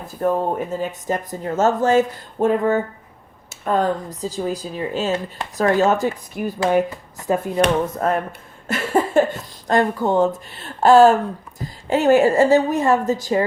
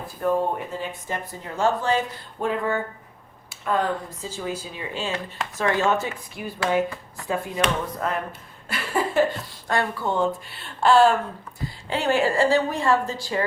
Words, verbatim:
to go in the next steps in your love life, whatever um, situation you're in. Sorry, you'll have to excuse my stuffy nose. I'm, I have a cold. Um, anyway, and, and then we have the Chariot.